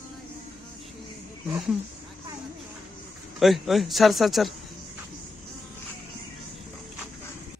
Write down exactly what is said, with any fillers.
ओए ओए sir sir sir